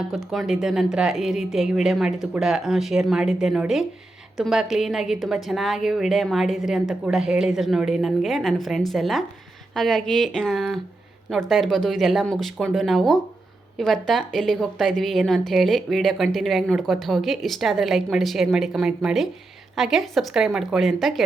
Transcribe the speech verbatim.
ಕುತ್ಕೊಂಡಿದ್ದ ನಂತರ ಈ ರೀತಿಯಾಗಿ ವಿಡಿಯೋ ಮಾಡಿದ್ದು ಕೂಡ ಶೇರ್ ಮಾಡಿದ್ದೆ ನೋಡಿ. ತುಂಬ ಕ್ಲೀನಾಗಿ ತುಂಬ ಚೆನ್ನಾಗಿ ವಿಡಿಯೋ ಮಾಡಿದ್ರಿ ಅಂತ ಕೂಡ ಹೇಳಿದರು ನೋಡಿ ನನಗೆ ನನ್ನ ಫ್ರೆಂಡ್ಸ್ ಎಲ್ಲ. ಹಾಗಾಗಿ ನೋಡ್ತಾ ಇರ್ಬೋದು, ಇದೆಲ್ಲ ಮುಗಿಸ್ಕೊಂಡು ನಾವು ಇವತ್ತು ಎಲ್ಲಿಗೆ ಹೋಗ್ತಾಯಿದ್ವಿ ಏನು ಅಂತ ಹೇಳಿ ವಿಡಿಯೋ ಕಂಟಿನ್ಯೂ ಆಗಿ ನೋಡ್ಕೊತ ಹೋಗಿ. ಇಷ್ಟ ಆದರೆ ಲೈಕ್ ಮಾಡಿ, ಶೇರ್ ಮಾಡಿ, ಕಮೆಂಟ್ ಮಾಡಿ, ಹಾಗೆ ಸಬ್ಸ್ಕ್ರೈಬ್ ಮಾಡ್ಕೊಳ್ಳಿ ಅಂತ ಕೇಳಿ